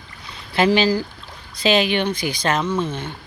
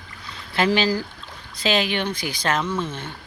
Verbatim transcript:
คันแม่นแช่อยู่จั่งซี้สามมื้อ